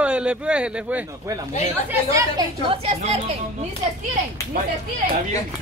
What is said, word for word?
Se le fue, se le fue. No fue la mujer. No se acerquen, no se acerquen, no, no, no, no. Ni se estiren, ni Vaya, se estiren. Está bien.